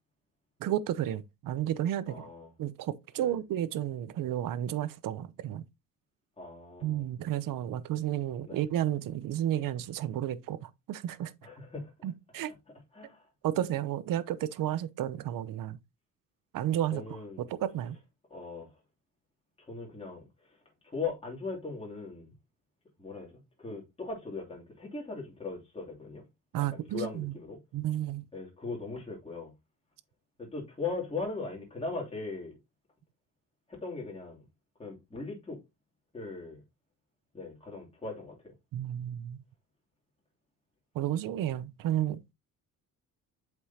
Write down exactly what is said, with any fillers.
그것도 그래요. 안기도 해야 돼요. 어, 법 쪽이 좀 별로 안 좋아했었던 것 같아요. 어, 음, 그래서 막 교수님 얘기하는지 무슨 얘기하는지 잘 모르겠고. 어떠세요? 뭐 대학교 때 좋아하셨던 과목이나 안 좋아하셨던 거 저는, 똑같나요? 어, 저는 그냥, 좋아, 안 좋아했던 거는, 뭐라 해야죠? 그, 똑같이 저도 약간 그 세계사를 좀 들어줬어야 되거든요. 아, 약간 교양 그러시구나. 느낌으로. 네. 네, 그거 너무 싫어했고요. 근데 또 좋아, 좋아하는 건 아닌데, 그나마 제일 했던 게 그냥, 그냥 물리 쪽을, 네, 가장 좋아했던 것 같아요. 음, 어, 너무 신기해요. 저는